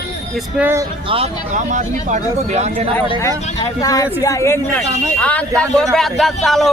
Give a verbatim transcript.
इस पे आप आम आदमी पार्टी को ध्यान देना पड़ेगा। दस साल हो